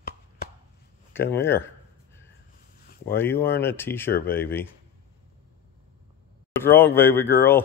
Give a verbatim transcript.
Come here. Why are you wearing a t-shirt, baby? What's wrong, baby girl?